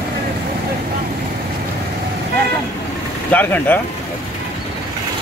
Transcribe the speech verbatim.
Jharkhand.